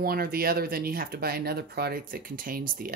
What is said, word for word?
one or the other, then you have to buy another product that contains the